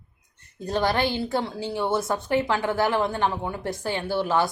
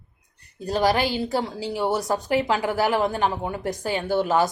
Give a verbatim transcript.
இதில் வர இன்கம் நீங்கள் ஒரு சப்ஸ்கிரைப் பண்ணுறதால வந்து நமக்கு ஒன்றும் பெருசாக எந்த ஒரு லாஸ்